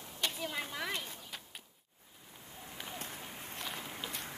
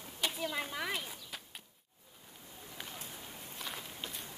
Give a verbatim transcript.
It's in my mind.